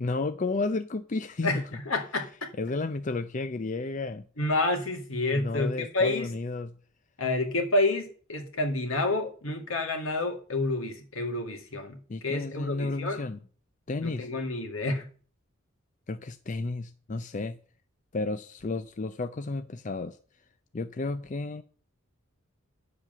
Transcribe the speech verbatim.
No, ¿cómo va a ser Cupido? Es de la mitología griega, No, sí es no cierto. de ¿Qué Estados país? Unidos. A ver, ¿qué país escandinavo nunca ha ganado Eurovis- Eurovisión? ¿Y ¿Qué qué es es en Eurovisión? Eurovisión? No Tenis. tengo ni idea. Creo que es tenis, no sé. Pero s- los, los suecos son muy pesados. Yo creo que